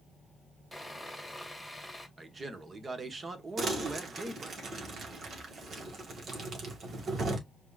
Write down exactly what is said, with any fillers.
I generally got a shot or two at daybreak.